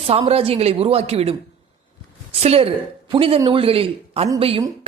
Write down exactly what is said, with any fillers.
சாம்ராஜ்யங்களை உருவாக்கிவிடும். சிலர் புனித நூல்களில் அன்பையும்